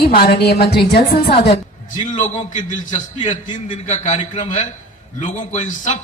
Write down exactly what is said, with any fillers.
माननीय मंत्री जल संसाधन। जिन लोगों की दिलचस्पी है, तीन दिन का कार्यक्रम है, लोगों को इन सब